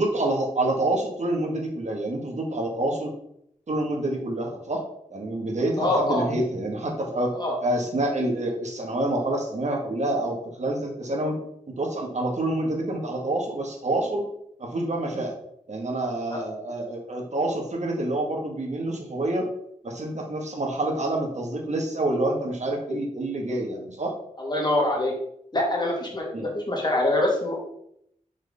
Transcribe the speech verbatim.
فضلت على على تواصل طول المده دي كلها، يعني انت فضلت على تواصل طول المده دي كلها صح؟ يعني من بدايتها آه لحد آه. نهايتها، يعني حتى في, آه. في اثناء الثانويه المرحله الثانويه كلها او في خلال ثالثه ثانوي كنت اصلا على طول المده دي كانت على تواصل، بس تواصل ما فيهوش بقى مشاعر، يعني انا التواصل فكره اللي هو برضه بيميل لصحوبيه، بس انت في نفس مرحله عدم التصديق لسه، واللي هو انت مش عارف ايه اللي جاي يعني صح؟ الله ينور عليك. لا انا ما فيش ما فيش مشاعر، انا بس